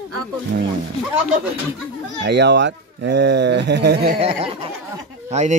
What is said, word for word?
Ayaw at. Eh. Ay